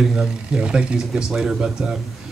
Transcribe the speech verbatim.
them, you know, thank yous and gifts later, but um,